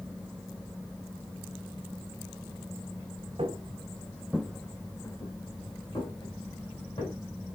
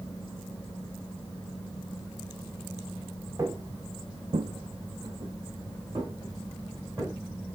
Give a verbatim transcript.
(no speech)